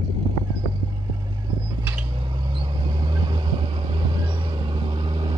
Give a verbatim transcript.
(no speech)